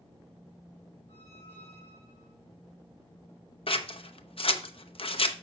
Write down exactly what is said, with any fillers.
(no speech)